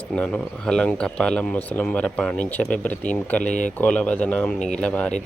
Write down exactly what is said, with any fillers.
హలం కపాలం ముసలం వరపాణించ బిభ్రతీం కలయే కోలవదనాం నీలవారి